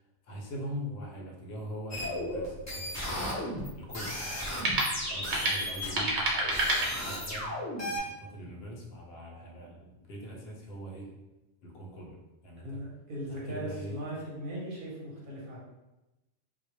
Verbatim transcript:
فهسيبهم وهيبقى هو الكود اليونيفرس هيبقى البيت الاساسي هو ايه الكون كله. يعني الذكاء الاصطناعي في دماغي شايفه مختلف عنه.